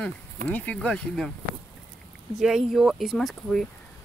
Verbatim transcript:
Нифига себе. Я ее из Москвы